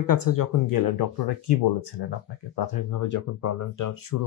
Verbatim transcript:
কাছে যখন গেলেন ডক্টররা কি বলেছিলেন আপনাকে প্রাথমিকভাবে যখন প্রবলেমটা শুরু